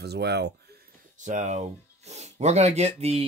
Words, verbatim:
as well. So we're going to get the